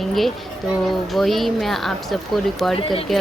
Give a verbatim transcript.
तो वही मैं आप सबको रिकॉर्ड करके